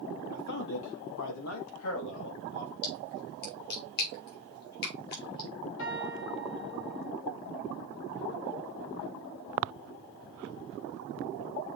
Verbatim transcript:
I found it by the ninth parallel off